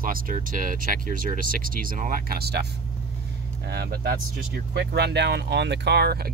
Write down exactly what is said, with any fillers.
cluster to check your zero to sixties and all that kind of stuff. Uh, but that's just your quick rundown on the car.